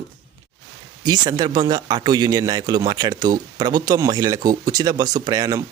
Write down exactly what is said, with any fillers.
ఈ సందర్భంగా auto union నాయకులు మాట్లాడుతూ ప్రభుత్వం మహిళలకు ఉచిత బస్సు ప్రయాణం